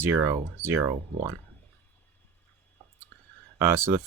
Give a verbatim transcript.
zero, zero, one. Uh, so the